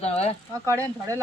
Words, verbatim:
હવે આ કાઢે ને